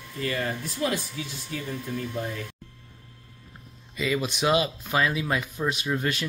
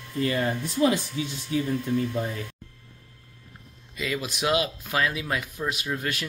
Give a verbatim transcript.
Yeah, this one is just given to me by... Hey, what's up? Finally my first revision